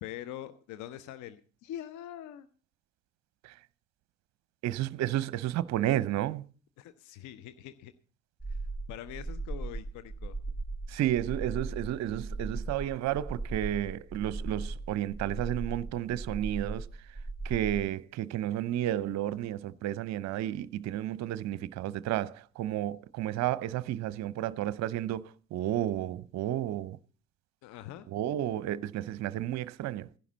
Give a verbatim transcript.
pero ¿de dónde sale el ya? Eso es, eso es, eso es japonés, ¿no? Sí, para mí eso es como icónico. Sí, eso, eso, es- eso, eso, es- eso está bien raro porque los, los orientales hacen un montón de sonidos que, que, que no son ni de dolor, ni de sorpresa, ni de nada, y, y tienen un montón de significados detrás, como, como esa, esa fijación por a todas estar haciendo, oh, oh, Ajá. oh, es- me hace, me hace muy extraño.